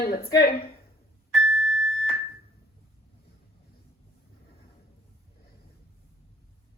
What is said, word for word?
Let's go.